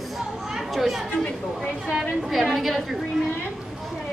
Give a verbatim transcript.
Joyce, two big bowl. Okay, seven. Okay, I'm gonna get it through. Three minutes.